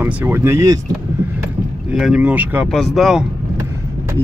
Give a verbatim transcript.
Там сегодня есть. Я немножко опоздал.